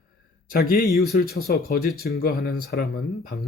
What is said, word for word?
자기의 이웃을 쳐서 거짓 증거하는 사람은 방